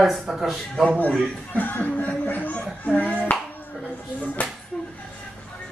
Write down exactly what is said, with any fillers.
Також добує.